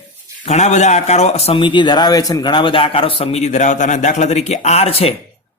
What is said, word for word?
ઘણા બધા આકારો સમમિતિ ધરાવે છે અને ઘણા બધા આકારો સમમિતિ ધરાવતા નથી. દાખલા તરીકે આર છે